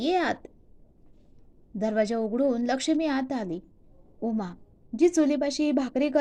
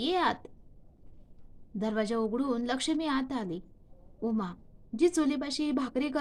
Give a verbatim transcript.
ये आत. दरवाजा उघडून लक्ष्मी आत आली. उमा, जी चुलीपाशी भाकरी